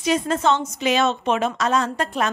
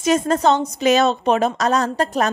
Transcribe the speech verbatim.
చేసిన songs play అవ్వకపోవడం అలా అంతా క్లమ్